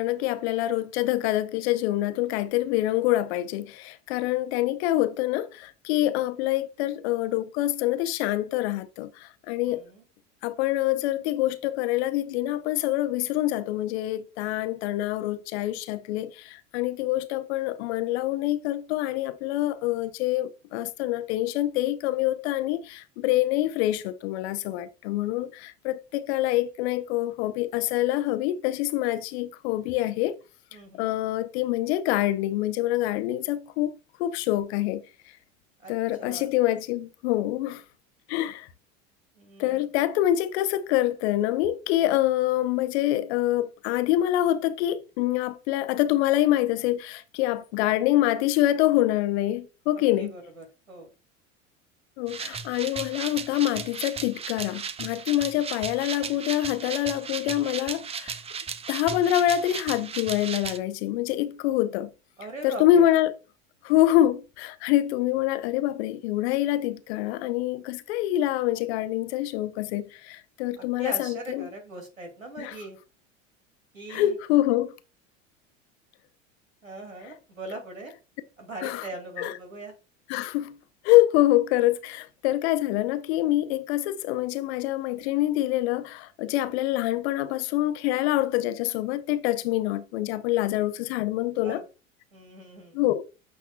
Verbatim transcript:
ना, की आपल्याला रोजच्या धकाधकीच्या जीवनातून काहीतरी विरंगुळा पाहिजे. कारण त्याने काय होतं ना, की आपलं एकतर अ, डोकं असतं ना, ते शांत राहतं आणि आपण अ, जर ती गोष्ट करायला घेतली ना, आपण सगळं विसरून जातो. म्हणजे ताण-तणाव रोजच्या आयुष्यातले आणि ती गोष्ट आपण मन लावूनही करतो आणि आपलं अ, जे असतं ना टेन्शन तेही कमी होतं आणि ब्रेनही फ्रेश होतो, मला असं वाटतं. म्हणून प्रत्येकाला एक ना एक हॉबी असायला हवी. तशीच माझी एक हॉबी आहे. हं, अ, हं. ती म्हणजे गार्डनिंग. म्हणजे मला गार्डनिंगचा खूप खूप शौक आहे. तर अच्छा. अशी ती माझी हो. तर हं. त्यात म्हणजे कसं करते ना मी, की अ, म्हणजे अ, आधी मला होतं, की अं, आपल्या आता तुम्हालाही माहीत असेल, की आप गार्डनिंग मातीशिवाय तर होणार नाही. हो की अगदी नाही? बरोबर. हो. हो आणि मला होता मातीचा तिटकारा. माती माझ्या पायाला लागू द्या, हाताला लागू द्या, मला दहा ते पंधरा वेळा तरी हात धुवायला लागायचे. म्हणजे इतकं होतं. अरे तर तुम्ही बापरे! म्हणाल हो, हो. आणि तुम्ही म्हणाल, "अरे बापरे! एवढा हिला तिटकारा आणि कसं काय हिला म्हणजे गार्डनिंगचा शौक असेल?" तर अगदी तुम्हाला सांगते आश्चर्यकारक गोष्ट आहेत ना मग ही, की हो, हो. हं, हं. बोला पुढे. भारीच आहे अनुभव. बघूया. हो, हो. खरंच. तर काय झालं ना, की मी एक असंच म्हणजे माझ्या मैत्रिणीने दिलेलं जे आपल्याला लहानपणापासून खेळायला आवडतं ज्याच्यासोबत ते टच मी नॉट म्हणजे आपण लाजाळूचं झाड म्हणतो ना. वाह! हं, हं, हं. हो.